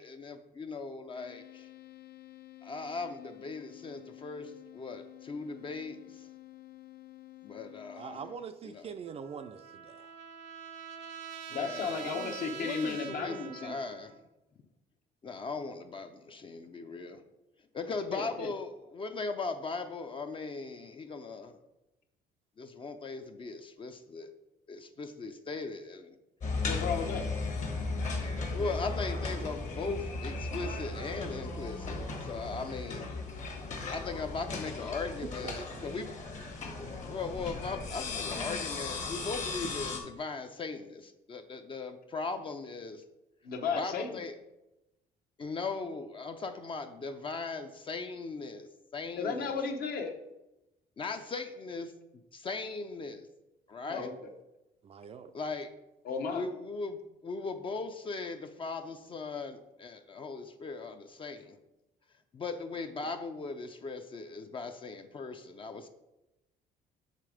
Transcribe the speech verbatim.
And if you know, like I, I've debated since the first what two debates, but uh, I, I want to see you know. Kenny in a oneness today. That sounds like I want to see Kenny in a Bible machine. No, I don't want the Bible machine to be real. Because Bible, one thing about Bible, I mean, he gonna just want things to be explicitly, explicitly stated. And, what's wrong with that? Well, I think things are both explicit and implicit. So I mean, I think if I can make an argument, because we, well, well, if I, I can make an argument, we both believe in divine Satanists. The, the the problem is divine Satan. No, I'm talking about divine sameness. Sameness. That's not what he said. Not Satanist, sameness, right? Oh, my own. Like oh, my. We, we, were, we were both said the Father, Son, and the Holy Spirit are the same. But the way Bible would express it is by saying person. I was